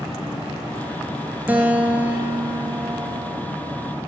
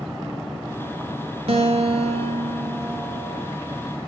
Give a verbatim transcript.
(no speech)